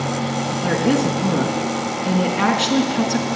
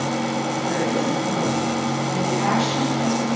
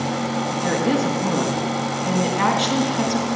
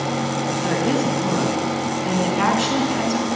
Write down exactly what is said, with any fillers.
There is a point, and it actually has a